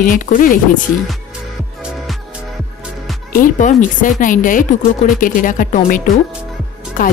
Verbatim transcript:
Marinate করে রেখেছি। এরপর মিক্সার গ্রাইন্ডারে টুকরো করে কেটে রাখা টমেটো,